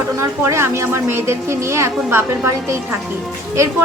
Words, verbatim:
ঘটনার পরে আমি আমার মেয়েদেরকে নিয়ে এখন বাপের বাড়িতেই থাকি। এরপর